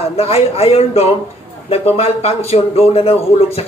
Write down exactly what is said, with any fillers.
na Iron Dome, nagmamalfunction, doon na nang hulog sa